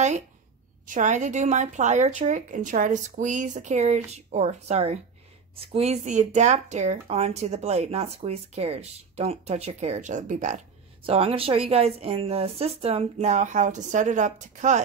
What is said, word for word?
try to do my plier trick and try to squeeze the carriage, or sorry, squeeze the adapter onto the blade, not squeeze the carriage. Don't touch your carriage, that would be bad. So I'm going to show you guys in the system now how to set it up to cut